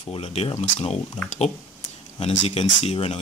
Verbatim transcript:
folder there. I'm just going to open that up, and as you can see right now